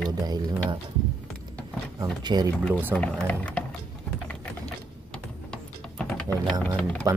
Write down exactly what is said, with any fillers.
dahil nga ang cherry blossom ay kailangan pan